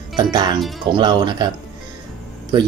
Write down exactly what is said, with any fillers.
ต่างๆของเรานะครับเพื่อ